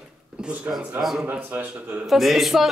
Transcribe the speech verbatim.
Ich muss ganz ran und dann zwei Schritte. Was nee, ist